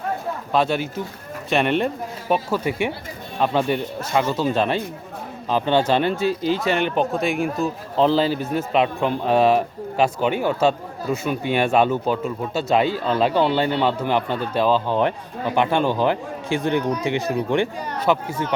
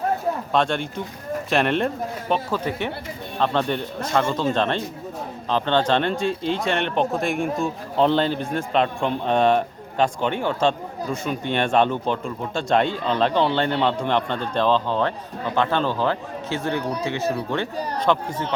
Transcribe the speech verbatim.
বাজার ইউটিউব চ্যানেলের পক্ষ থেকে আপনাদের স্বাগতম জানাই। আপনারা জানেন যে এই চ্যানেলের পক্ষ থেকে কিন্তু অনলাইনে বিজনেস প্ল্যাটফর্ম কাজ করি, অর্থাৎ রসুন, পেঁয়াজ, আলু, পটল, ভুট্টা যাই লাগে অনলাইনের মাধ্যমে আপনাদের দেওয়া হয় বা পাঠানো হয়। খেজুরের গুড় থেকে শুরু করে সব কিছু